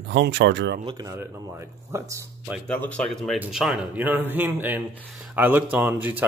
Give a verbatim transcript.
home charger, I'm looking at it and I'm like, what? Like, that looks like it's made in China, you know what I mean? And I looked on G